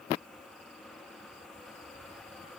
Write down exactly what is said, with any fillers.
(no speech)